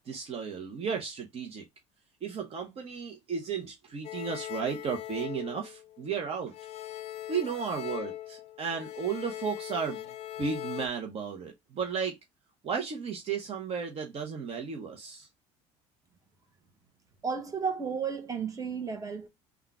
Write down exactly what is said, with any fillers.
disloyal, we are strategic. If a company isn't treating us right or paying enough, we are out. We know our worth, and older folks are big mad about it. But, like, why should we stay somewhere that doesn't value us? Also, the whole entry level